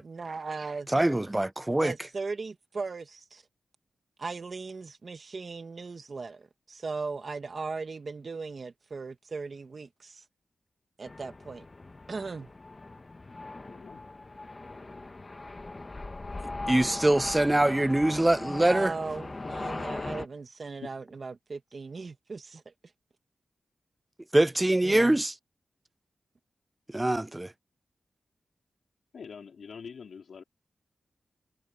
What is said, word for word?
Uh, Time goes by quick. The thirty-first Eileen's Machine newsletter. So I'd already been doing it for thirty weeks at that point. You still send out your newsletter? No, I haven't sent it out in about fifteen years. fifteen years? Yeah, you don't, you don't need a newsletter.